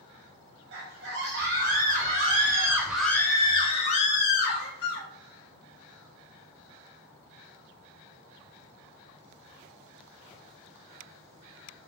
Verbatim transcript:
(no speech)